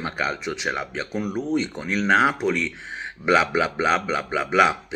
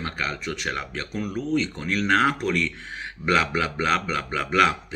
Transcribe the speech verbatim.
calcio ce l'abbia con lui, con il Napoli, bla bla bla bla bla bla.